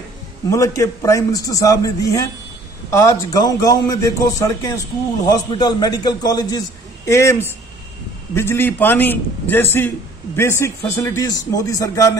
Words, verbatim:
मुल्क के prime minister साहब ने दी हैं। आज गांव गांव में देखो सड़कें, school, hospital, medical colleges, AIIMS, बिजली, पानी जैसी बेसिक फैसिलिटीज मोदी सरकार ने